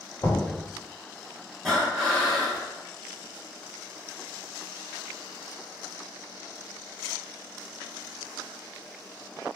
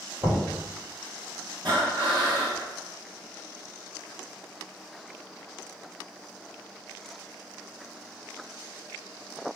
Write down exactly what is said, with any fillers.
(no speech)